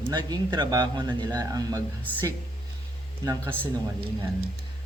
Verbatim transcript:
Naging trabaho na nila ang maghasik ng kasinungalingan.